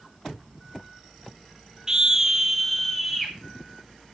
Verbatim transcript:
(no speech)